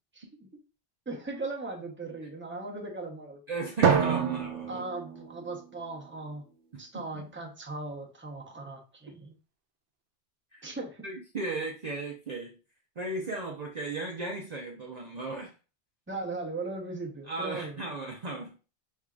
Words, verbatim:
Calamardo terribile, no, avevamo detto Calamardo. Ese calamaro. Ah, poco spoco, sto incazzato aquí. Ok, ok, ok. Revisemos porque yo ya ni sé qué está hablando. A ver. Dale, dale, vuelve al principio. A ver, a ver, a ver.